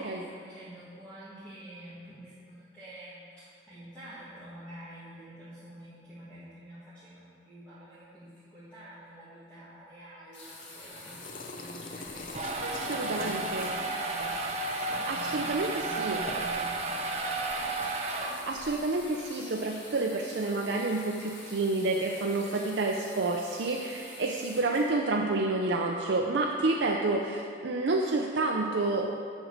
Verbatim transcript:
Okay. cioè non può anche provvisamente aiutare però magari le persone che magari prima facevano più avevano più difficoltà nella vita reale, come potrebbe Assolutamente. Assolutamente sì. Assolutamente sì, soprattutto le persone magari un po' più timide che fanno fatica a esporsi, è sicuramente un trampolino di lancio, ma ti ripeto, mh, non soltanto